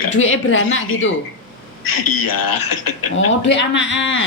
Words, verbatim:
Duitnya beranak gitu? Iya. Oh, duit anakan.